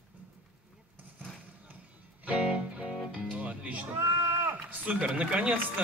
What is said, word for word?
О, отлично. Супер, наконец-то.